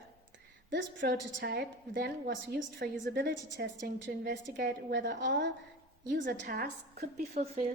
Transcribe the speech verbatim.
This prototype then was used for usability testing to investigate whether all user tasks could be fulfilled